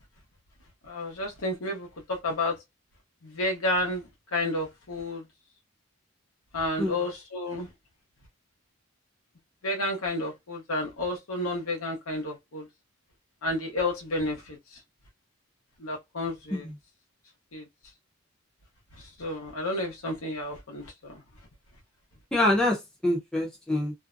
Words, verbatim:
I was just thinking maybe we could talk about vegan kind of foods and also vegan kind of foods and also non-vegan kind of foods and the health benefits that comes with it. So I don't know if it's something you're open to. Yeah, that's interesting.